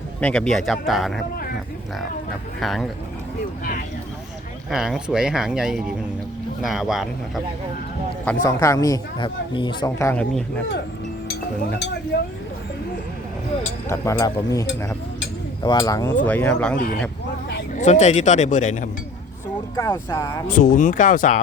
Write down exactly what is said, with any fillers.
แมงกะเบี้ยจับตานะครับนะครับหางหางสวยหางใหญ่ดีหน้าหวานนะครับพันสองทางมีนะครับมีสองทางแล้วมีนะครับเพิ่งนะตัดมาลาบมีนะครับแต่ว่าหลังสวยนะครับหลังดีนะครับสนใจที่ต่อได้เบอร์ใดนะครับศูนย์เก้าสามศูนย์เก้าสาม